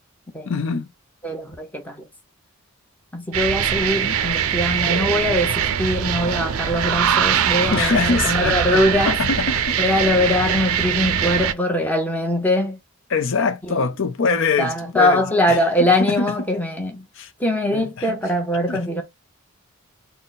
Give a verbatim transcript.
de, Ujú. de los vegetales. Así que voy a seguir investigando, no voy a desistir, no voy a bajar los brazos, voy a lograr comer verduras, voy a lograr nutrir mi cuerpo realmente. Y Exacto, tú puedes, tú tanto, puedes. claro, el ánimo que me, que me diste para poder continuar.